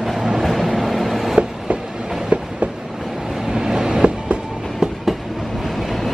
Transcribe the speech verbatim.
(no speech)